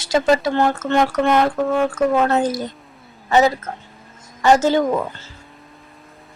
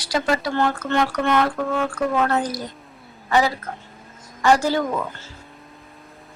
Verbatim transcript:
ഇഷ്ടപ്പെട്ട് മോൾക്ക് മോൾക്ക് മോൾക്ക് മോൾക്ക് പോണതില്ലേ, അതെടുക്കാം, അതിൽ പോവാം.